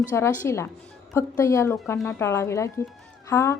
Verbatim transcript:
तुमच्या राशीला फक्त या लोकांना टाळावे लागेल. हा